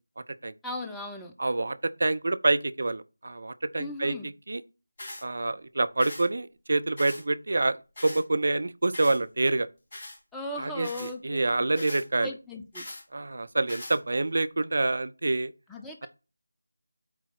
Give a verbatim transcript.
Water tank. అవును. అవును. ఆ వాటర్ ట్యాంక్ గూడా పైకెక్కేవాళ్ళం. ఆ వాటర్ ట్యాంక్ హుహు. పైకెక్కి ఆహ్, ఇట్లా పడుకొని చేతులు బయటకు పెట్టి ఆ కొమ్మకున్నయన్నీ కోసేవాళ్ళం డేర్‌గా. ఓహో! తాగేసి ఈ ఓకే. అల్ల అంటే నేరేడుకాయలు. వైపు నుంచి. ఆ! అసలు ఎంత భయం లేకుండా అంటే అదే క